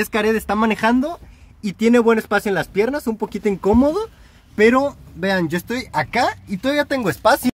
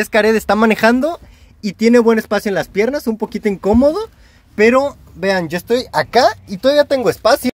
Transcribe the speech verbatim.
Xcaret está manejando y tiene buen espacio en las piernas, un poquito incómodo, pero vean, yo estoy acá y todavía tengo espacio.